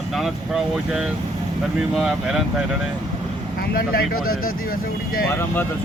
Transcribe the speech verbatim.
નાના છોકરાઓ હોય છે ગરમીમાં હેરાન થાય રડે, વારંવાર